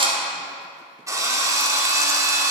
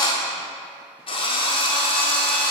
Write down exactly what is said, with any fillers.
(no speech)